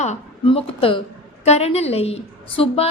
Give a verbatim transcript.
ਮੁਕਤ ਕਰਨ ਲਈ ਸੂਬਾ